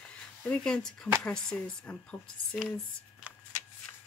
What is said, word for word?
Then we go into compresses and poultices.